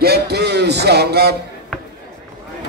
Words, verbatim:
Jadi sangat